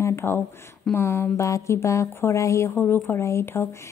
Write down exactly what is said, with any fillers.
হওক বা কিবা খৰাহি সৰু খৰাহিত হওক